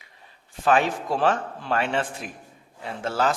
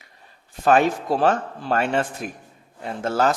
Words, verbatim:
five comma minus three, and the last